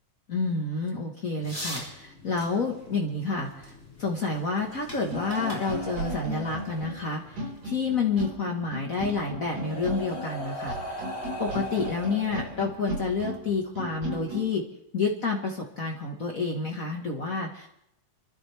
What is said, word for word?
อืมโอเคเลยค่ะแล้วอย่างนี้ค่ะสงสัยว่าถ้าเกิดว่าเราเจอสัญลักษณ์กันนะคะที่มันมีความหมายได้หลายแบบในเรื่องเดียวกันนะคะปกติแล้วเนี่ยเราควรจะเลือกตีความโดยที่ยึดตามประสบการณ์ของตัวเองไหมคะหรือว่า